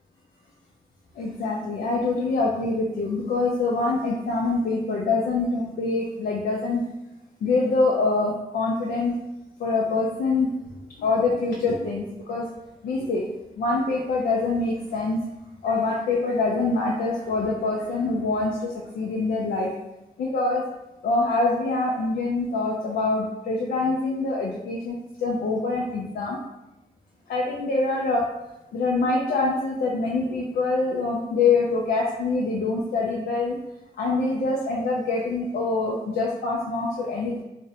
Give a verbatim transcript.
Exactly, I totally agree with you because the one exam and paper doesn't create like doesn't give the uh, confidence for a person or the future things because we say one paper doesn't make sense or one paper doesn't matters for the person who wants to succeed in their life because uh, as we have Indian thoughts about pressurizing the education system over an exam. I think there are uh, there are my chances that many people um, they procrastinate, they don't study well, and they just end up getting uh, just pass marks or anything.